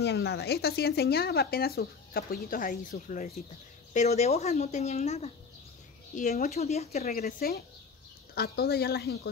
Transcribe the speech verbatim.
tenían nada. Esta sí enseñaba apenas sus capullitos ahí, sus florecitas, pero de hojas no tenían nada. Y en ocho días que regresé, a todas ya las encontré.